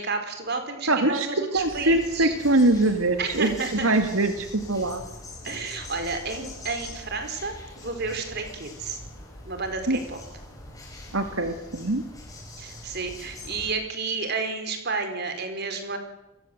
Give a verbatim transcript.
cá a Portugal, temos que ir nós aos outros países. Sei que tu andas a ver, se vais ver, desculpa lá. Olha, em, em França vou ver os Stray Kids, uma banda de K-pop. Ok. Uhum. Sim, e aqui em Espanha é mesmo